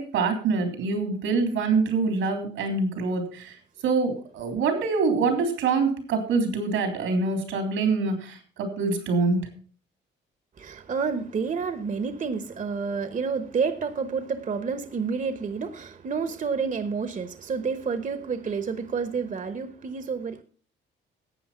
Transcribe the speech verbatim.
partner. You build one through love and growth. So, uh, what do you? What do strong couples do that uh, you know struggling couples don't? Uh, there are many things, uh, you know, they talk about the problems immediately, you know, no storing emotions, so they forgive quickly, so because they value peace over